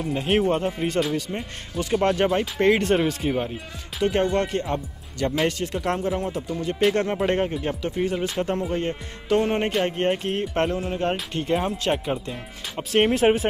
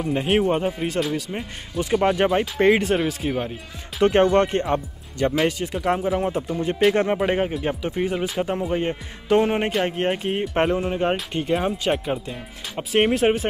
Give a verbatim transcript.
नहीं हुआ था फ्री सर्विस में। उसके बाद जब आई पेड सर्विस की बारी, तो क्या हुआ कि अब जब मैं इस चीज़ का काम कराऊंगा तब तो मुझे पे करना पड़ेगा, क्योंकि अब तो फ्री सर्विस ख़त्म हो गई है। तो उन्होंने क्या किया कि पहले उन्होंने कहा ठीक है हम चेक करते हैं। अब सेम ही सर्विस